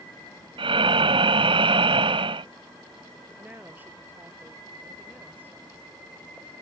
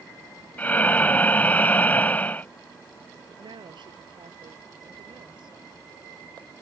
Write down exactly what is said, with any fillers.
Now she could tackle anything else.